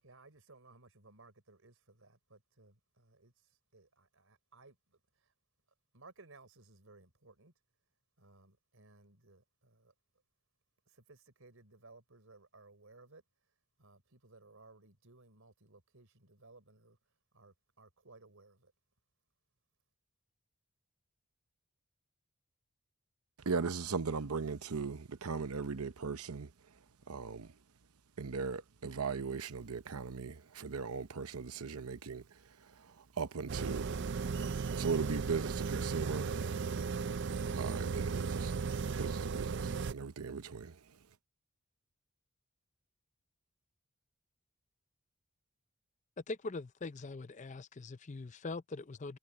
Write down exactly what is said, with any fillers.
Yeah, I just don't know how much of a market there is for that, but uh, uh, it's it, I, I, I market analysis is very important, um, and uh, uh, sophisticated developers are, are aware of it. Uh, people that are already doing multi-location development are, are are quite aware of it. Yeah, this is something I'm bringing to the common everyday person um, in their evaluation of the economy for their own personal decision making up until, so it'll be business to consumer uh, and then business, business to business and everything in between. I think one of the things I would ask is if you felt that it was under